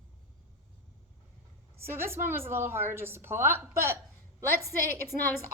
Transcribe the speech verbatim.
So this one was a little harder just to pull out, but let's say it's not as